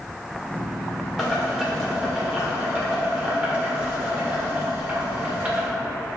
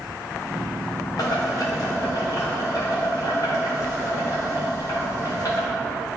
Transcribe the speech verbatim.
(no speech)